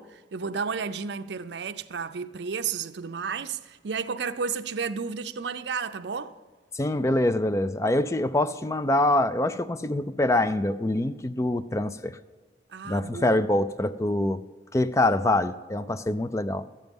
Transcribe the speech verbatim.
Eu vou dar uma olhadinha na internet para ver preços e tudo mais. E aí, qualquer coisa, se eu tiver dúvida, eu te dou uma ligada, tá bom? Sim, beleza, beleza. Aí eu, te, eu posso te mandar, eu acho que eu consigo recuperar ainda o link do transfer, ah, da, do ferry boat, para tu... Porque, cara, vale, é um passeio muito legal.